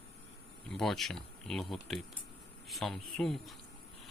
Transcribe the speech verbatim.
Бачимо логотип Samsung.